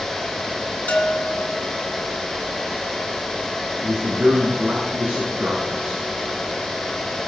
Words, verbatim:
with the very blackness of darkness.